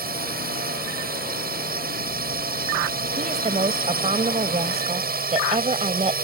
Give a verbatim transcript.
He is the most abominable rascal that ever I met.